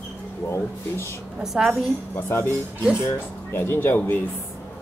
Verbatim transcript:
raw fish. Wasabi. Wasabi, ginger. This? Yeah, ginger with